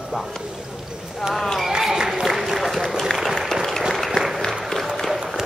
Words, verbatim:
Bah. Ah.